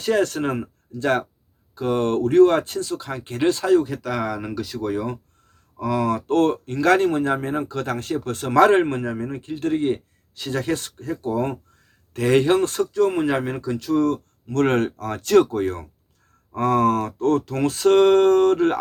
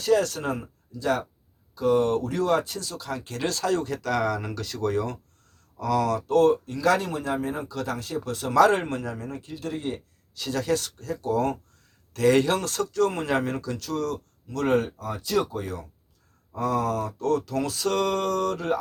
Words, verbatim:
러시아에서는 이제 그 우리와 친숙한 개를 사육했다는 것이고요. 어, 또 인간이 뭐냐면은 그 당시에 벌써 말을 뭐냐면은 길들이기 시작했고, 대형 석조 뭐냐면 건축물을 어, 지었고요. 어, 또 동서를